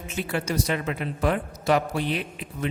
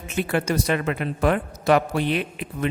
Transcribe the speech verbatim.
click करते हो start button पर तो आपको ये एक